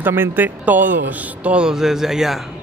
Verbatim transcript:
Absolutamente todos, todos desde allá.